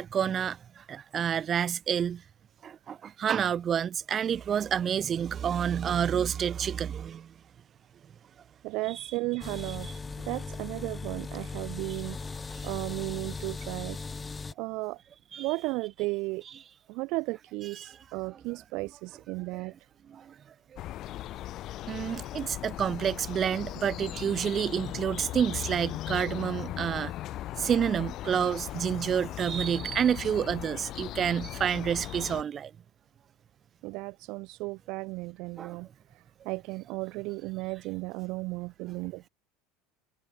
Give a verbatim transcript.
Kona uh, Ras El Hanaut once, and it was amazing on uh, roasted chicken. Rassel Hanout. That's another one I have been uh, meaning to try. Uh, what are they? What are the keys? Uh, key spices in that? Mm, it's a complex blend, but it usually includes things like cardamom, uh, cinnamon, cloves, ginger, turmeric, and a few others. You can find recipes online. That sounds so fragrant and warm. I can already imagine the aroma filling the.